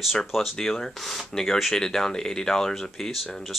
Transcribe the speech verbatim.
surplus dealer, negotiated down to eighty dollars a piece, and just